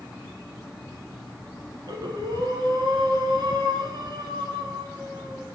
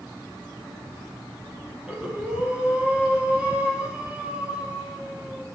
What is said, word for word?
(no speech)